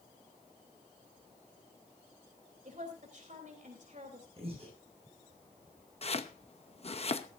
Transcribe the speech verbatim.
It was a charming and terrible speech.